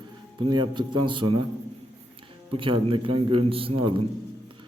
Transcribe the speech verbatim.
Bunu yaptıktan sonra bu kağıdın ekran görüntüsünü alın.